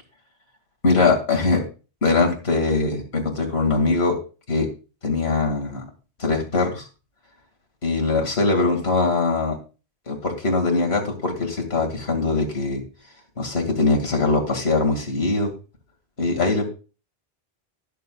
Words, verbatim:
Mira, delante me encontré con un amigo que tenía tres perros y la C le preguntaba eh, por qué no tenía gatos, porque él se estaba quejando de que, no sé, que tenía que sacarlo a pasear muy seguido. Y ahí le,